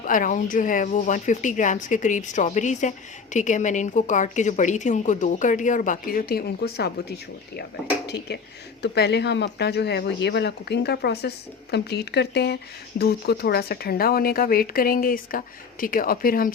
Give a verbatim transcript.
Around जो है वो एक सौ पचास ग्राम्स के करीब स्ट्रॉबेरीज़ है, ठीक है। मैंने इनको काट के जो बड़ी थी उनको दो कर दिया और बाकी जो थी उनको साबुत ही छोड़ दिया हुआ है, ठीक है। तो पहले हम अपना जो है वो ये वाला कुकिंग का प्रोसेस कंप्लीट करते हैं। दूध को थोड़ा सा ठंडा होने का वेट करेंगे इसका, ठीक है, और फिर हम